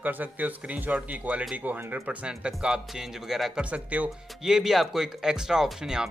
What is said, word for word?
कर सकते हो। स्क्रीनशॉट की क्वालिटी को हंड्रेड परसेंट तक का आप चेंज वगैरह कर सकते हो। ये भी आपको एक एक्स्ट्रा ऑप्शन यहाँ